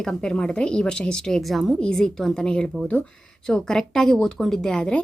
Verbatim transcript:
Compare ಮಾಡಿದ್ರೆ ಈ ವರ್ಷ ಹಿಸ್ಟ್ರಿ ಎಕ್ಸಾಮು ಈಸಿ ಇತ್ತು ಅಂತಲೇ ಹೇಳ್ಬೋದು. ಸೊ ಕರೆಕ್ಟಾಗಿ ಓದ್ಕೊಂಡಿದ್ದೆ ಆದರೆ